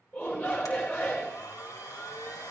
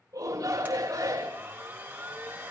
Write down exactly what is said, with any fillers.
Un, dos, tres, tres.